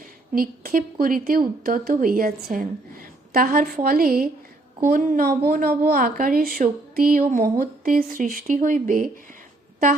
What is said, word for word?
নিক্ষেপ করিতে উদ্যত হইয়াছেন। তাহার ফলে কোন নব নব আকারের শক্তি ও মহত্বের সৃষ্টি হইবে